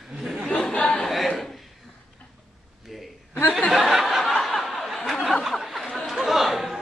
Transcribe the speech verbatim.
Hey. Yay.